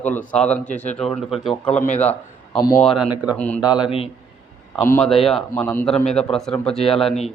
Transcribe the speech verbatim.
సాధన చేసేటువంటి ప్రతి ఒక్కళ్ళ మీద అమ్మవారి అనుగ్రహం ఉండాలని, అమ్మ దయ మనందరి మీద ప్రసరింపజేయాలని